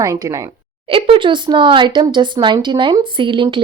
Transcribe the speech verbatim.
Ninety nine. ఇప్పుడు చూసిన item just ninety nine ceiling